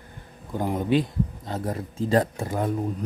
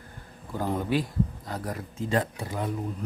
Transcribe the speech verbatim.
kurang lebih agar tidak terlalu